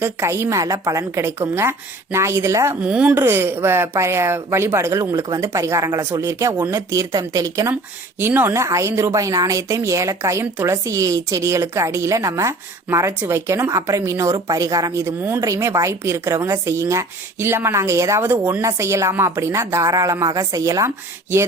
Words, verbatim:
கை மேல பலன் கிடைக்குங்க. நான் இதுல மூன்று வழிபாடுகள் உங்களுக்கு வந்து பரிகாரங்களை சொல்லியிருக்கேன். ஒன்னு தீர்த்தம் தெளிக்கணும், இன்னொன்னு ஐந்து ரூபாய் நாணயத்தையும் ஏலக்காயும் துளசி செடிகளுக்கு அடியில நம்ம மறைச்சு வைக்கணும், அப்புறம் இன்னொரு பரிகாரம். இது மூன்றையுமே வாய்ப்பு இருக்கிறவங்க செய்யுங்க. இல்லாம நாங்க ஏதாவது ஒன்ன செய்யலாமா அப்படின்னா தாராளமாக செய்யலாம்.